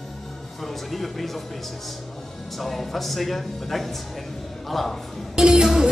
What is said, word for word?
voor onze nieuwe Prince of Prinses. Ik zal vast zeggen bedankt en Allah.